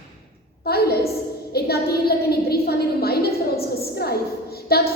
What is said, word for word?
Paulus het natuurlik in die brief aan die Romeine vir ons geskryf dat